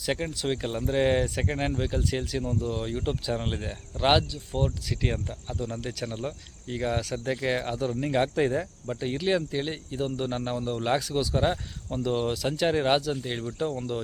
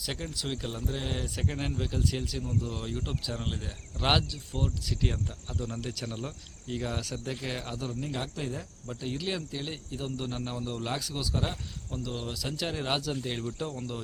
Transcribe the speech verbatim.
Seconds vehicle ಅಂದರೆ second hand vehicle ಸೇಲ್ಸಿನ ಒಂದು YouTube channel ಇದೆ, ರಾಜ್ ಫೋರ್ಟ್ ಸಿಟಿ ಅಂತ. ಅದು ನನ್ನದೇ ಚಾನಲ್ಲು. ಈಗ ಸದ್ಯಕ್ಕೆ ಅದು ರನ್ನಿಂಗ್ ಆಗ್ತಾಯಿದೆ. ಬಟ್ ಇರಲಿ ಅಂತೇಳಿ ಇದೊಂದು ನನ್ನ ಒಂದು ವ್ಲಾಗ್ಸ್ಗೋಸ್ಕರ ಒಂದು ಸಂಚಾರಿ ರಾಜ್ ಅಂತ ಹೇಳ್ಬಿಟ್ಟು ಒಂದು